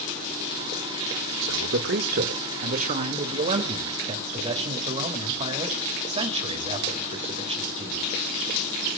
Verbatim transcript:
So was the priesthood, and the shrine of the Olympians kept possession of the Roman Empire centuries after the crucifixion of Jesus.